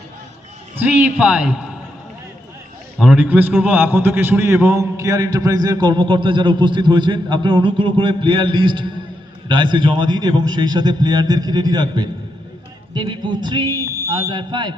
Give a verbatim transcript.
three five. আমরা request করব আকন্দ কেশরী এবং কেয়ার এন্টারপ্রাইজের কর্মকর্তা যারা উপস্থিত হয়েছেন আপনারা অনুগ্রহ করে প্লেয়ার লিস্ট ডাইসে জমা দিন এবং সেই সাথে প্লেয়ারদেরকে রেডি রাখবেন। Debipur three, Azhar five.